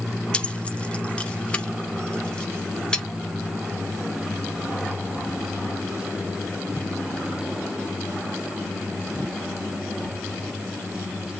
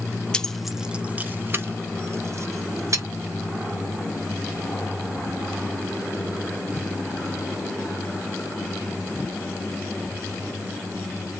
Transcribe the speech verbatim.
(no speech)